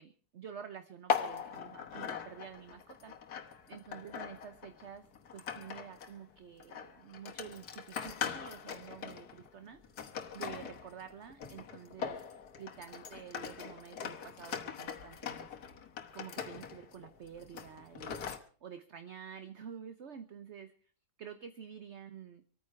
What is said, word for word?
yo lo relaciono con la pérdida de mi mascota. Entonces en estas fechas pues sí me da como que mucho insuficiencia, o sea, no me tristona de recordarla. Entonces literalmente el último mes del pasado como que tiene que ver con la pérdida y, o de extrañar y todo eso. Entonces creo que sí dirían